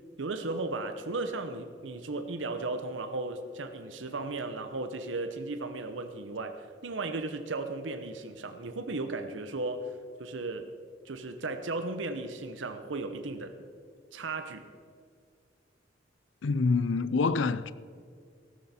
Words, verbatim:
有的时候吧，除了像你你说医疗交通，然后像饮食方面，然后这些经济方面的问题以外，另外一个就是交通便利性上，你会不会有感觉说，就是就是在交通便利性上会有一定的差距？嗯，我感